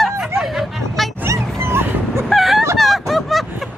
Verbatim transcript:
I did.